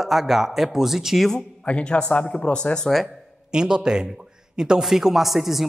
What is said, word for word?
H é positivo, a gente já sabe que o processo é endotérmico. Então fica o macetezinho